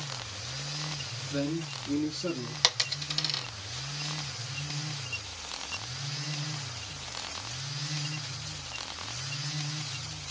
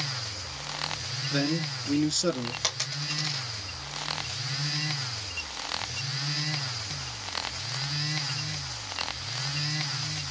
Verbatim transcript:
Then we knew suddenly.